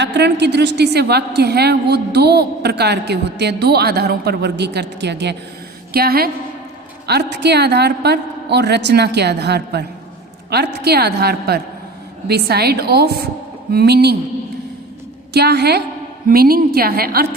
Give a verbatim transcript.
व्याकरण की दृष्टि से वाक्य है वो दो प्रकार के होते हैं, दो आधारों पर वर्गीकृत किया गया है। क्या है? अर्थ के आधार पर और रचना के आधार पर। अर्थ के आधार पर बिसाइड ऑफ मीनिंग, क्या है मीनिंग, क्या है अर्थ